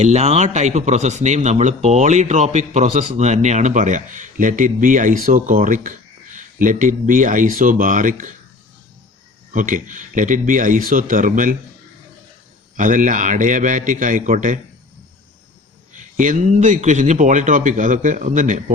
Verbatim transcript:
എല്ലാ ടൈപ്പ് പ്രോസസ്സിനെയും നമ്മൾ polytropic process എന്ന് തന്നെയാണ് പറയുക. Let it be isochoric, let it be isobaric, okay, let it be isothermal, അതല്ല അഡയാബാറ്റിക് ആയിക്കോട്ടെ, എന്ത് ഇക്വേഷൻ, പോളിട്രോപ്പിക്, അതൊക്കെ ഒന്ന് തന്നെ.